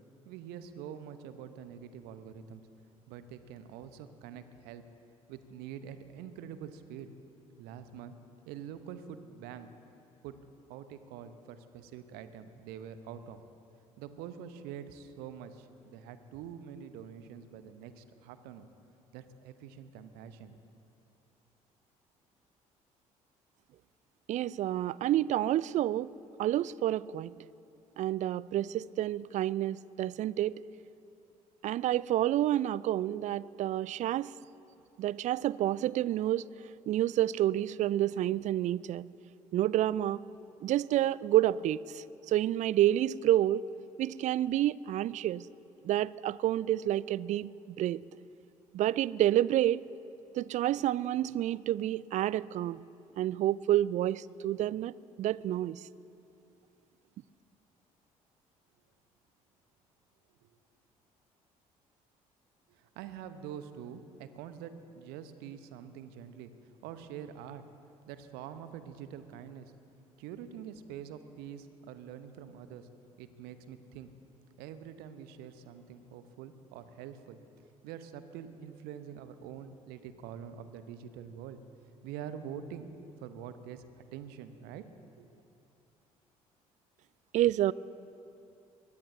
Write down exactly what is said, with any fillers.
We hear so much about the negative algorithms, but they can also connect help with need at incredible speed. Last month, a local food bank put out a call for specific item they were out of. The post was shared so much they had too many donations by the next afternoon. That's efficient compassion. Yes, uh, and it also allows for a quiet and uh, persistent kindness, doesn't it? And I follow an account that uh, shares that shares a positive news news uh, stories from the science and nature. No drama, just uh, good updates. So in my daily scroll, which can be anxious, that account is like a deep breath, but it deliberate the choice someone's made to be add a calm and hopeful voice to that that noise. I have those too, accounts that just teach something gently or share art. That's form of a digital kindness. Curating a space of peace or learning from others, it makes me think. Every time we share something hopeful or helpful, we are subtly influencing our own little corner of the digital world. We are voting for what gets attention, right? Is a